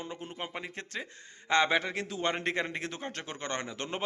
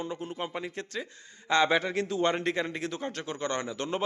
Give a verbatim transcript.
অন্য কোনো কোম্পানির ক্ষেত্রে ব্যাটার কিন্তু ওয়ারেন্টি গ্যারান্টি কিন্তু কার্যকর করা হয় না। ধন্যবাদ।